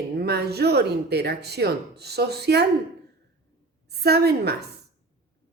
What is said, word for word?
mayor interacción social saben más.